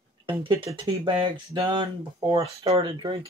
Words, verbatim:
and get the tea bags done before I started drinking.